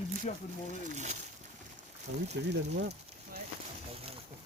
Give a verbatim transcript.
Il dit un peu de mauvais. Ah oui, tu as vu la noix? Ouais.